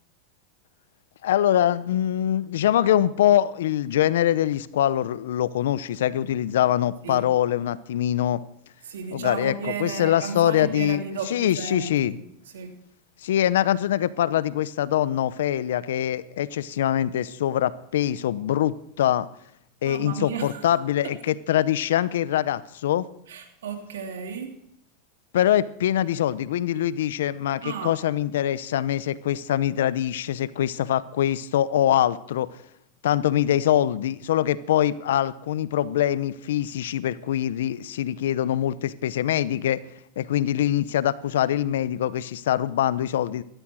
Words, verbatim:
Allora, mh, diciamo che un po' il genere degli squallor lo conosci, sai che utilizzavano Sì, parole un attimino sì, volgari. diciamo Ecco, questa è viene la storia canzone piena di... di Sì, sì, dozze. sì. Sì, Sì, è una canzone che parla di questa donna, Ofelia, che è eccessivamente sovrappeso, brutta e mamma mia. insopportabile e che tradisce anche il ragazzo. Ok. Però è piena di soldi, quindi lui dice: Ma che cosa Ah, mi interessa a me se questa mi tradisce, se questa fa questo o altro? Tanto mi dai soldi. Solo che poi ha alcuni problemi fisici per cui ri- si richiedono molte spese mediche e quindi lui inizia ad accusare il medico che si sta rubando i soldi